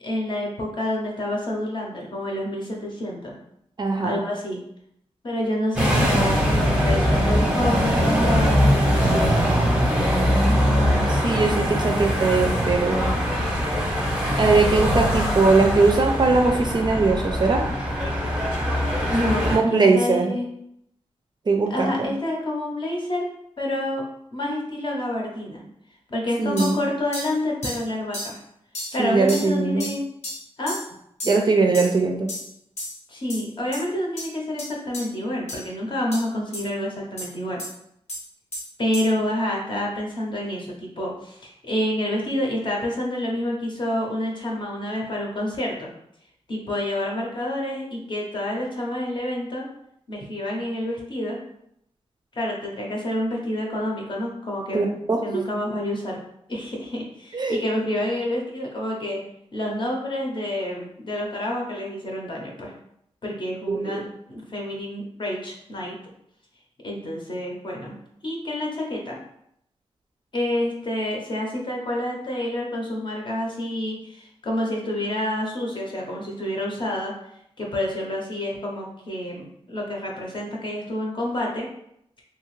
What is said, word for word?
en la época donde estaba Zoolander, como en los mil setecientos, algo Ajá. así. Pero yo no sé cómo, cómo fue, cómo dijo cómo murió. Sí, yo sí pienso que fue enferma. Ha de que usa tipo las que usan para las oficinas de eso, ¿será? No, Como un esta blazer. es, Estoy ajá, buscando. esta es como un blazer, pero más estilo gabardina, porque es como Sí, corto adelante, pero largo acá. sí, Claro, ya lo obviamente estoy no viendo. tiene, ah, Ya lo estoy viendo, ya lo estoy viendo. sí, obviamente no tiene que ser exactamente igual, porque nunca vamos a conseguir algo exactamente igual. Pero, ajá, estaba pensando en eso, tipo, en el vestido, y estaba pensando en lo mismo que hizo una chama una vez para un concierto. Tipo, llevar marcadores y que todas las chamas del evento me escriban en el vestido. Claro, tendría que ser un vestido económico, ¿no? Como que, Claro. que nunca más vaya a usar. Y que me escriban en el vestido como que los nombres de, de los carajos que les hicieron daño, pues. Porque es una Feminine Rage Night. Entonces, bueno. Y que en la chaqueta, este, sea así tal cual la de Taylor, con sus marcas así, como si estuviera sucia, o sea, como si estuviera usada, que por decirlo así es como que lo que representa que ella estuvo en combate.